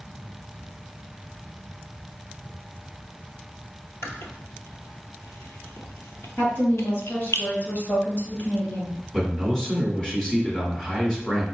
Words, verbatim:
Captain Nemo's first words were spoken to the Canadian. But no sooner was she seated on the highest branch